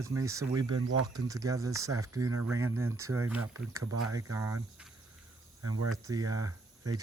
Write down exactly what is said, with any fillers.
me, so we've been walking together this afternoon. I ran into him up in Cabayagan, and we're at the uh,